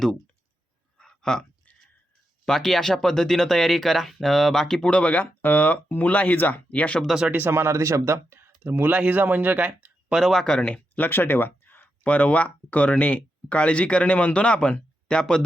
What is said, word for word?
धू. हां, बाकी अशा पद्धतीनं तयारी करा. बाकी पुढं बघा, मुलाहिजा या शब्दासाठी समानार्थी शब्द. तर मुलाहिजा म्हणजे काय? परवा करणे. लक्ष ठेवा, परवा करणे, काळजी करणे म्हणतो ना आपण, त्या पद्धती